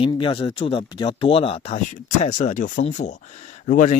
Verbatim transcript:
您要是住的比较多了，它菜色就丰富；如果人